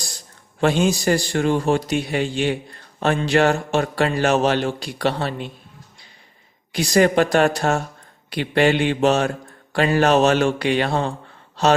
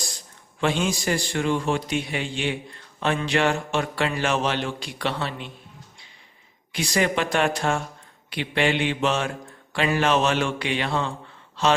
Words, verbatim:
वहीं से शुरू होती है ये अंजार और कंडला वालों की कहानी। किसे पता था कि पहली बार कंडला वालों के यहाँ